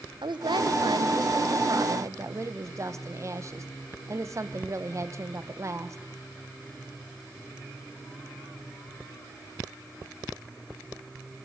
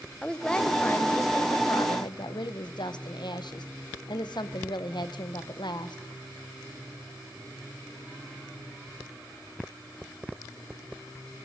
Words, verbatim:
I was gratified that this little father had got rid of his dust and ashes, and that something really had turned up at last.